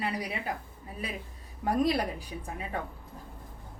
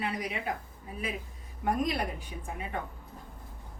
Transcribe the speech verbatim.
ആണ് വരിക കേട്ടോ. നല്ലൊരു ഭംഗിയുള്ള കളക്ഷൻസ് ആണ് കേട്ടോ.